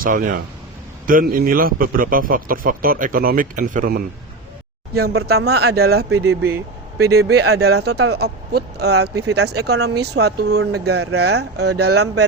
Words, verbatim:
Misalnya. Dan inilah beberapa faktor-faktor economic environment. Yang pertama adalah P D B. P D B adalah total output uh, aktivitas ekonomi suatu negara uh, dalam periode